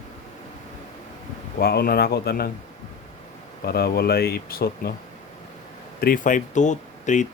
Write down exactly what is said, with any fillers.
Waon na nako tanan para walay ipsot, no. three five two, three